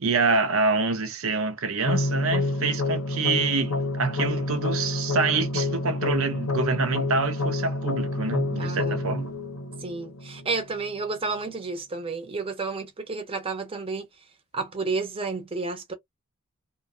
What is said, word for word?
e a, a onze ser uma criança, né, fez com que aquilo tudo saísse do controle governamental e fosse a público, né, de certa Aham. forma. Sim. É, eu também, eu gostava muito disso também. E eu gostava muito porque retratava também a pureza, entre aspas,